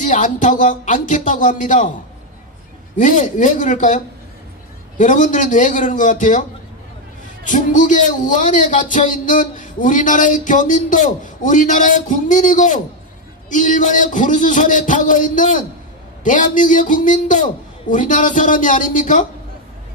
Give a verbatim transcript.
않다고, 않겠다고 합니다. 왜, 왜 그럴까요? 여러분들은 왜 그러는 것 같아요? 중국의 우한에 갇혀있는 우리나라의 교민도 우리나라의 국민이고, 일본의 크루즈선에 타고 있는 대한민국의 국민도 우리나라 사람이 아닙니까?